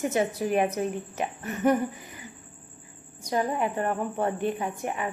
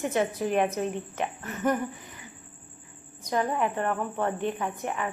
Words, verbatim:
চচ্চড়ি আছে ওই দিকটা। চলো এত রকম পদ দিয়ে খাচ্ছে। আর